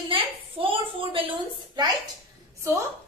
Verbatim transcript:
then four four balloons, right? So